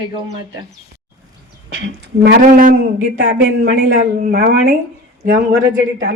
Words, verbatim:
ગૌ માતા. મારું નામ ગીતાબેન મણીલાલ માવાણી, ગામ વરજડી.